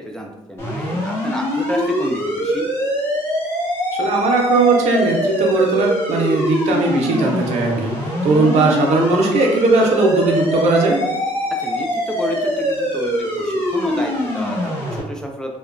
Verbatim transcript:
এটা জানতে চাই, মানে আপনার আগ্রহটা আসলে কোন দিকে বেশি? আসলে আমার আগ্রহ হচ্ছে নেতৃত্ব গড়ে তোলার মানে দিকটা আমি বেশি জানতে চাই আর কি। তরুণ বা সাধারণ মানুষকে কিভাবে আসলে উদ্যোগে যুক্ত করা যায়। আচ্ছা, নেতৃত্ব গড়ে তুলতে কিন্তু তরুণদের প্রশিক্ষণ ও দায়িত্ব দেওয়া, ছোট সফলতা